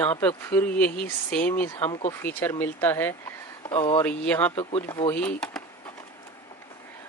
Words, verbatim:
यहाँ पे फिर यही सेम ही हमको फीचर मिलता है और यहाँ पे कुछ वही